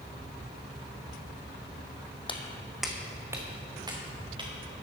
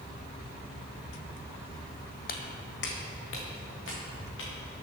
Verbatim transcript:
(no speech)